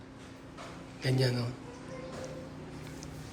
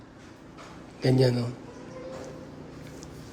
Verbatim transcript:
Ganyan, no?